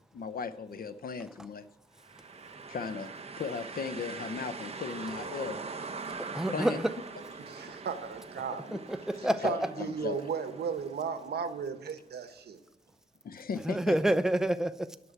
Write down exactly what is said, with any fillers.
my wife over here playing too much, trying to put her finger in her mouth and put it in my ear. Oh, God. She's trying to give you a wet willy. My, my rib hate that shit.